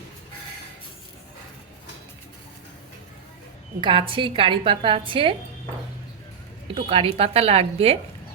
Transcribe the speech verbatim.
গাছেই কারি পাতা আছে, একটু কারি পাতা লাগবে।